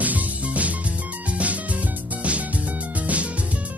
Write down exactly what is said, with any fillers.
(no speech)